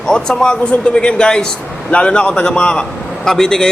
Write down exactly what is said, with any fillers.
O sa mga gustong tumikim guys, lalo na kung taga mga Cavite kayo,